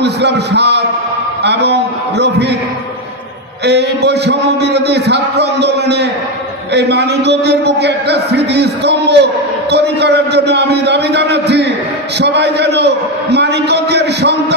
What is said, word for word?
ইসলাম সাহেব এবং রফিক এই বৈষম্য বিরোধী ছাত্র আন্দোলনে এই মানিকগঞ্জের বুকে একটা স্মৃতিস্তম্ভ তৈরি করার জন্য আমি দাবি জানাচ্ছি সবাই যেন মানিকগঞ্জের সন্তান